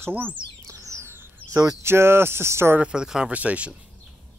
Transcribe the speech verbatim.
along. So it's just a starter for the conversation.